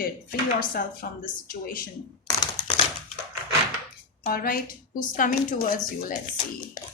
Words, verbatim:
Free yourself from this situation. All right, who's coming towards you? Let's see.